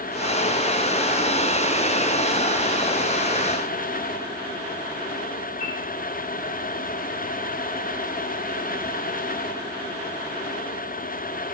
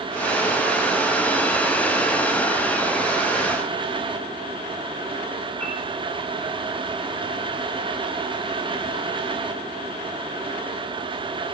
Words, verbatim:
(no speech)